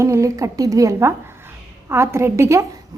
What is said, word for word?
ಇಲ್ಲಿ ಕಟ್ಟಿದ್ವಿ ಅಲ್ವಾ, ಆ ಥ್ರೆಡ್ಡಿಗೆ